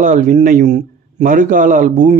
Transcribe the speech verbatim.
விண்ணையும் மறுகாலால் பூமி